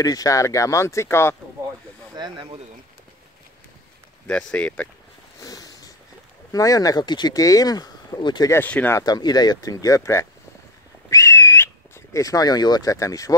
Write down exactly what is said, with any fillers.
Sárgán, mancika? Nem, nem, odadom. De szépek. Na, jönnek a kicsikém, úgyhogy ezt csináltam, ide jöttünk Gyöpre. És nagyon jó ötletem is volt.